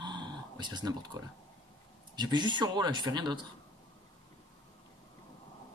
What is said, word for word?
Oh, il se passe n'importe quoi là. J'appuie juste sur O là, je fais rien d'autre.